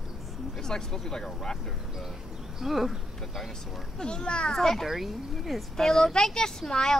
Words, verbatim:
It's like supposed to be like a raptor, the, the dinosaur. It's all dirty. It is. They look like the smile.